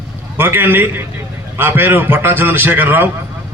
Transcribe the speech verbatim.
Okay అండి, నా పేరు పొట్టా చంద్రశేఖరరావు.